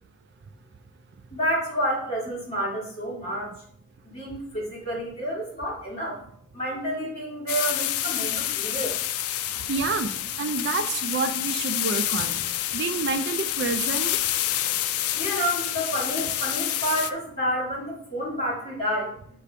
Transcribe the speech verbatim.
That's why presence matters so much. Being physically there is not enough. Mentally being there makes the moment real. Yeah, and that's what we should work on. Being mentally present. You know, the funniest, funniest part is that when the phone battery died,